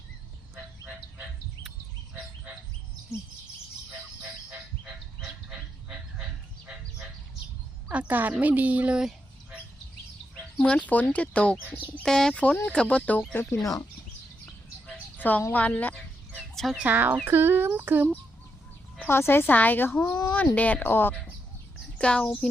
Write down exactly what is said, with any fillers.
อากาศไม่ดีเลยเหมือนฝนจะตกแต่ฝนก็บ่ตกเลยพี่น้องสองวันแล้วเช้าเช้าคืมคืมพอสายๆก็ฮ้อนแดดออกเก่าพี่